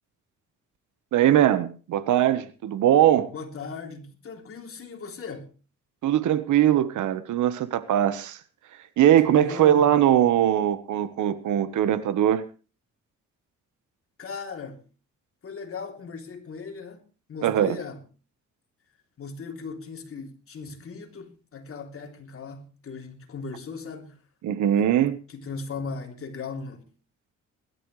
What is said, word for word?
Daí, man, boa tarde, tudo bom? Boa tarde, tudo tranquilo? Sim, e você? Tudo tranquilo, cara, tudo na Santa Paz. E aí, como é que foi lá Bom, no, com, com- com o teu orientador? cara, foi legal, conversei com ele, né? Mostrei Aham, a, mostrei o que eu tinha escrito, tinha escrito, aquela técnica lá que a gente conversou, sabe? uhum, Que transforma a integral no,